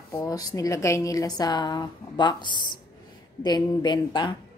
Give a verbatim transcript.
Tapos nilagay nila sa box. Then benta.